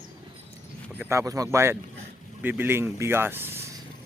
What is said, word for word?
Pagkatapos magbayad, bibiling bigas.